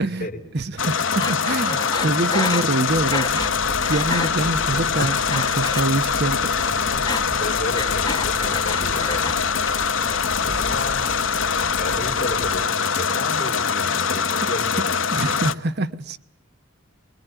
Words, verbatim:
Eso es como me reí yo, o sea, ya me lo ponen haciendo para para distinto. Pero tú eres el que tiene la condición de para pedir todo lo que te que está muy bien, pero yo no.